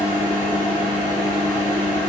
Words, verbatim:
(no speech)